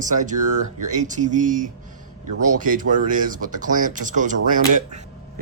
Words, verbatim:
inside your, your A T V, your roll cage, whatever it is, but the clamp just goes around it.